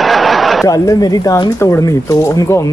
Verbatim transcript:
चल मेरी टांग नहीं तोड़नी तो उनको